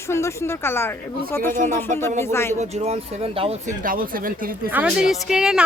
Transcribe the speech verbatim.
সুন্দর সুন্দর কালার এবং কত সুন্দর সুন্দর design. Zero one seven double six double seven three two আমাদের স্ক্রিনে